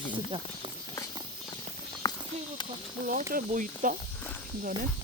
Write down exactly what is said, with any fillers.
진짜. 몰라, 저기 뭐 있다? 중간에?